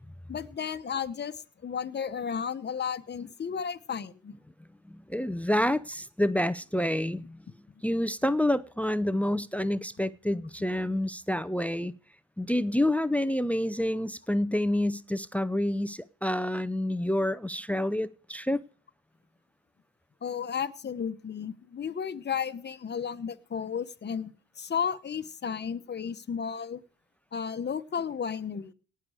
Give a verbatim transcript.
But then I'll just wander around a lot and see what I find. That's the best way. You stumble upon the most unexpected gems that way. Did you have any amazing spontaneous discoveries on your Australia trip? Oh, absolutely. We were driving along the coast and saw a sign for a small uh, local winery.